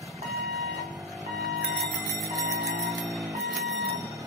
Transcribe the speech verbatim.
(no speech)